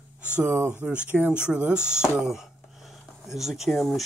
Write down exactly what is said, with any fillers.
So there's cams for this. So is the cam machine.